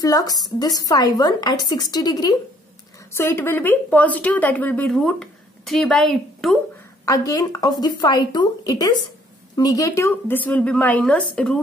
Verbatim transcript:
flux this phi one at sixty degree. So it will be positive, that will be root three by two. Again of the phi two, it is negative, this will be minus root